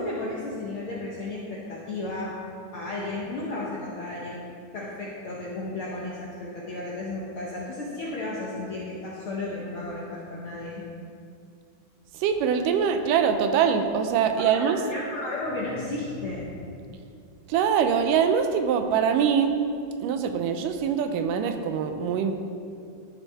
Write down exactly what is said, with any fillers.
que pones ese nivel de presión y expectativa a alguien, nunca vas a encontrar a alguien perfecto que cumpla con esa expectativa que tenés en tu cabeza. Entonces siempre vas a sentir que estás solo y que no vas a conectar con nadie. Sí, pero el tema, claro, total. O sea, y además... algo que no existe. Claro, y además, tipo, para mí, no sé, poner, yo siento que Mana es como muy